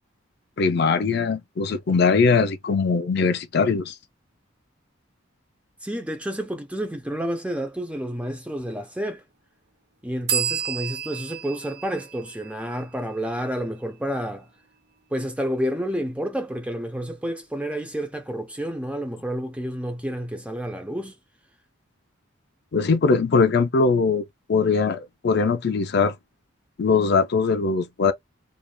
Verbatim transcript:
primaria o secundaria, así como universitarios. Sí, de hecho hace poquito se filtró la base de datos de los maestros de la S E P. Y entonces, como dices tú, eso se puede usar para extorsionar, para hablar, a lo mejor para, pues hasta al gobierno le importa, porque a lo mejor se puede exponer ahí cierta corrupción, ¿no? A lo mejor algo que ellos no quieran que salga a la luz. Pues sí, por, por ejemplo, podría, podrían utilizar los datos de los cuadernos